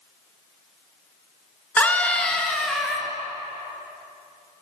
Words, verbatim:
(no speech)